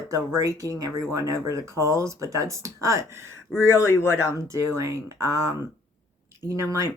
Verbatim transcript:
the raking everyone over the coals, but that's not really what I'm doing. Um, you know, my,